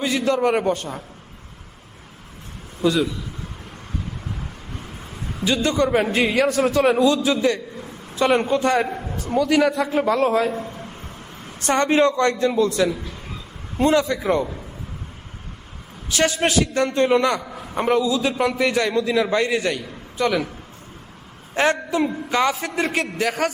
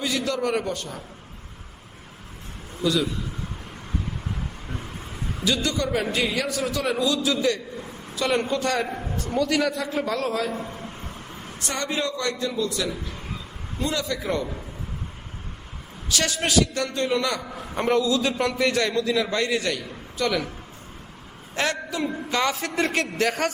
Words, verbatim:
নবীজির দরবারে বসা, হুজুর যুদ্ধ করবেন, জি ইয়া রাসূলুল্লাহ চলেন উহুদ যুদ্ধে চলেন। কোথায়? মদিনায় থাকলে ভালো হয়। সাহাবীরাও কয়েকজন বলছেন, মুনাফিকরাও। শেষমেশ সিদ্ধান্ত হইল না, আমরা উহুদের প্রান্তে যাই, মদিনার বাইরে যাই, চলেন। একদম কাফেরদেরকে দেখা